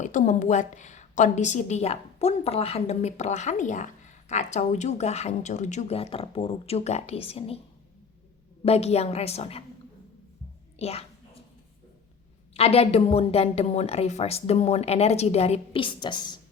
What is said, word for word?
Itu membuat kondisi dia pun perlahan demi perlahan ya kacau juga, hancur juga, terpuruk juga di sini. Bagi yang resonate. Ya. Ada the moon dan the moon reverse. The moon energi dari Pisces.